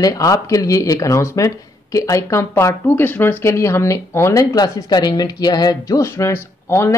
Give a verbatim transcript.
आपके लिए एक अनाउंसमेंट कि आई कॉम पार्ट टू के स्टूडेंट्स के लिए हमने ऑनलाइन क्लासेस का अरेंजमेंट किया है। जो स्टूडेंट्स ऑनलाइन